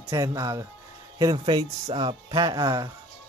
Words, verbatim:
ten uh, Hidden Fates uh, pa uh,